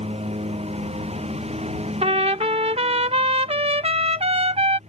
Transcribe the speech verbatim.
(no speech)